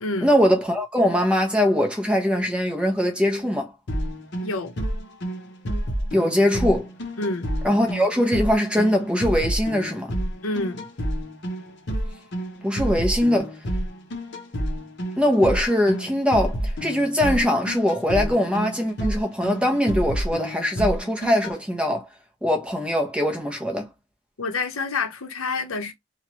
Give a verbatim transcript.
那嗯，我的朋友跟我妈妈在我出差这段时间有任何的接触吗？有。有接触。嗯然后你又说这句话是真的，不是违心的，是吗？嗯，不是违心的。那我是听到这句赞赏，是我回来跟我妈妈见面之后，朋友当面对我说的，还是在我出差的时候听到我朋友给我这么说的？我在乡下出差的时